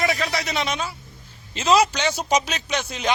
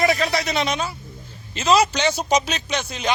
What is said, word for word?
ಕೇಳ್ತಾ ಇದ್ದೀನ ನಾನು. ಇದು ಪ್ಲೇಸ್ ಪಬ್ಲಿಕ್ ಪ್ಲೇಸ್, ಇಲ್ಲಿ